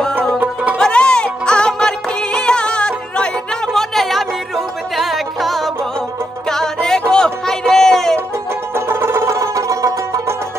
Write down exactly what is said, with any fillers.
(no speech)